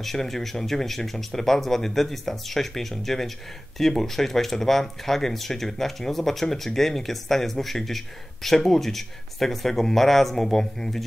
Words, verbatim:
siedem dziewięćdziesiąt dziewięć siedemdziesiąt cztery, bardzo ładnie. The Distance sześć pięćdziesiąt dziewięć, T-Bull sześć dwadzieścia dwa, H-Games sześć dziewiętnaście. No zobaczymy, czy gaming jest w stanie znów się gdzieś przebudzić z tego swojego marazmu, bo widzimy,